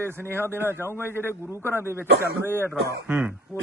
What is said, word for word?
ਸੁਨੇਹਾ ਦੇਣਾ ਚਾਹੂੰਗਾ ਜਿਹੜੇ ਗੁਰੂ ਘਰਾਂ ਦੇ ਵਿੱਚ ਚੱਲ ਰਹੇ ਆ ਡਰਾ